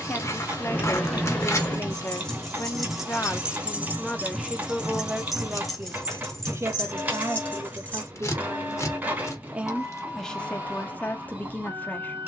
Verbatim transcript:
Cathy's pleasure two days later, when Miss Darcy's mother should go over to Lockleigh. She had a desire to leave the hospital at once, and, as she said to herself, to begin afresh.